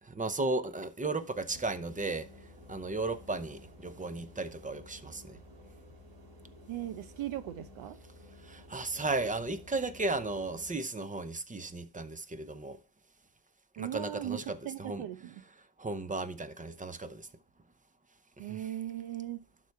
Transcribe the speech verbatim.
まあそうヨーロッパが近いので、あのヨーロッパに旅行に行ったりとかはよくしますね。えー、でスキー旅行ですか？あ、はい、あの一回だけあのスイスの方にスキーしに行ったんですけれども、なかなか楽しかったですね。本、本場みたいな感じで楽しかったですね。えー